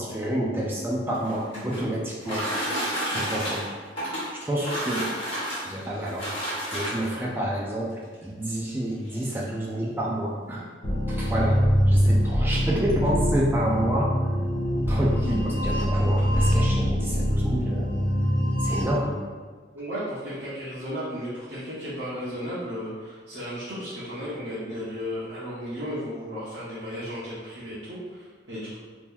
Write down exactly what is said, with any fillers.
transférer une telle somme par mois, automatiquement. Je pense que il n'y a pas de alors. Je me ferais par exemple dix à douze mille par mois. Voilà, j'essaie de trancher les pensées par mois. Tranquille, parce qu'il y a beaucoup en place caché, dix à douze mille, c'est énorme. Ouais, pour quelqu'un qui est raisonnable, mais pour quelqu'un qui n'est pas raisonnable, c'est rien du tout, parce que t'en as qui vont gagner à leur million, ils vont vouloir faire des voyages en jet privé et tout, et du coup,